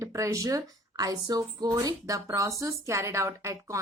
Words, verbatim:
pressure, isochoric, the process carried out at